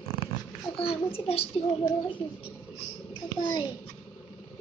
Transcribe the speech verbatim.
Какая мы тебя ждем, Роленьки. Давай.